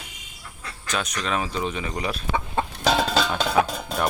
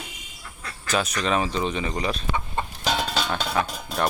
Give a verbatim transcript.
চারশো গ্রাম মতো ওজন এগুলার। ডাব